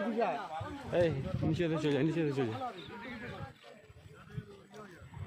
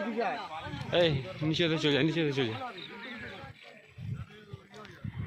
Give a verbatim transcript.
এই নিচে চলে যায়, নিচে চলে যায়।